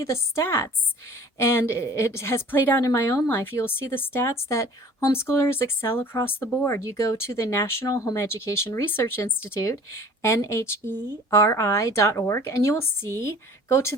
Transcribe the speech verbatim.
the stats, and it has played out in my own life. You'll see the stats that homeschoolers excel across the board. You go to the National Home Education Research Institute, N H E R I dot org, and you will see, go to